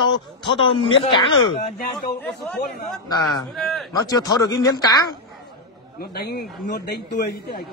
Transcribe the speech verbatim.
thâu thâu thâu miếng cán rồi. À, nó chưa thâu được cái miếng cán. Nó đánh nó đánh tôi như thế này.